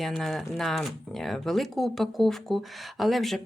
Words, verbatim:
на, на велику упаковку, але вже